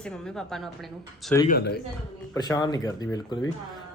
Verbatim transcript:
Mummy papa ਨੂੰ ਆਪਣੇ ਨੂੰ। ਸਹੀ ਗੱਲ ਹੈ, ਪਰੇਸ਼ਾਨ ਨਹੀਂ ਕਰਦੀ ਬਿਲਕੁਲ ਵੀ।